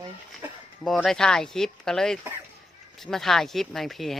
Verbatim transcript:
บ่ได้ถ่ายคลิปก็เลยมาถ่ายคลิปในเพจ